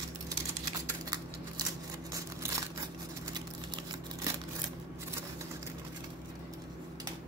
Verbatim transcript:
(no speech)